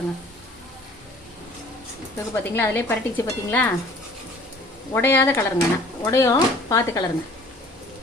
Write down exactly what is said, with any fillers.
பார்த்தீங்களா, அதிலே பரட்டிச்சு பார்த்தீங்களா. உடையாத கலருங்க, உடையும் பார்த்து கலருங்க.